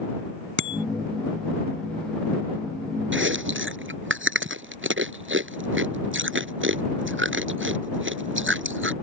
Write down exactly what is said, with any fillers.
(no speech)